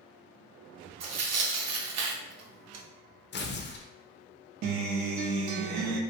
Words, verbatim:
(no speech)